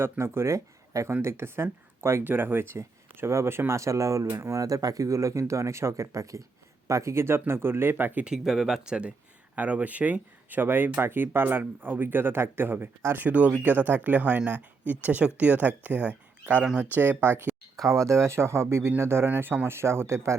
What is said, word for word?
যত্ন করে এখন দেখতেছেন কয়েক জোড়া হয়েছে। সবাই অবশ্যই মাশাআল্লাহ বলবেন। ওনাদের পাখিগুলো কিন্তু অনেক শখের পাখি। পাখিকে যত্ন করলে পাখি ঠিকভাবে বাচ্চা দেয়। আর অবশ্যই সবাই পাখি পালার অভিজ্ঞতা থাকতে হবে। আর শুধু অভিজ্ঞতা থাকলে হয় না, ইচ্ছা শক্তিও থাকতে হয়। কারণ হচ্ছে পাখি খাওয়া দাওয়া সহ বিভিন্ন ধরনের সমস্যা হতে পারে।